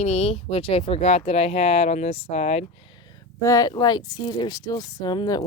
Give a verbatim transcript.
which I forgot that I had on this side. But, like, see, there's still some that